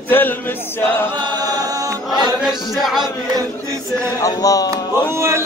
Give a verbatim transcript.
تلمس السماء، هذا الشعب ينتسب الله.